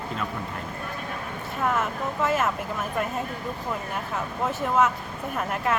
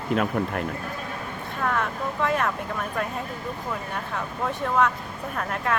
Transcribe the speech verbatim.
พี่น้องคนไทยหน่อยค่ะก็ก็อยากเป็นกำลังใจให้ทุกๆคนนะคะก็เชื่อว่าสถานการณ์